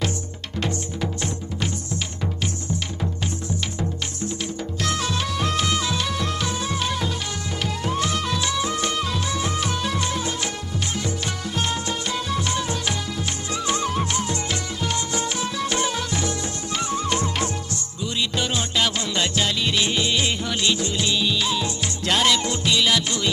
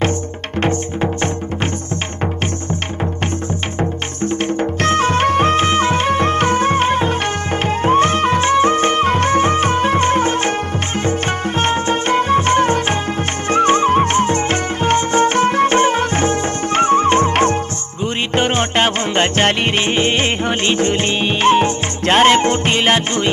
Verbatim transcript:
गुरी तोर ओटा भंगा चाली रे होली झुली जारे पुटिला तुई